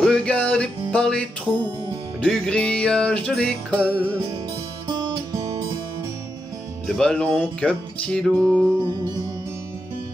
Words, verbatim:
regardez par les trous du grillage de l'école le ballon qu'un petit loup